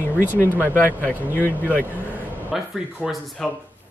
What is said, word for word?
reaching into my backpack and you would be like, my free courses help